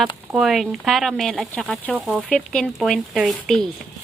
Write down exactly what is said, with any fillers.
popcorn, caramel at saka choco, fifteen point thirty.